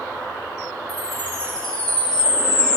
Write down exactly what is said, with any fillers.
(no speech)